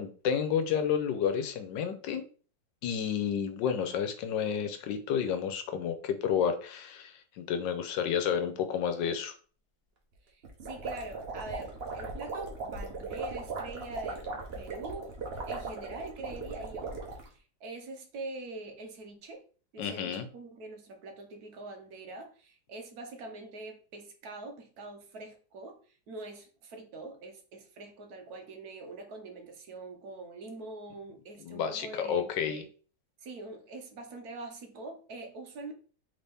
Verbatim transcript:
Tengo ya los lugares en mente y bueno, sabes que no he escrito, digamos, como que probar. Entonces me gustaría saber un poco más de eso. Sí, claro. A ver, el plato bandera estrella del Perú, en general, creería yo, es este, el ceviche. El ceviche es Ujú. como que nuestro plato típico bandera. Es básicamente pescado, pescado fresco. No es frito, es, es fresco tal cual. Tiene una condimentación con limón, este, un poco Básica, de... ok. Sí, un- es bastante básico. Eh, usualmente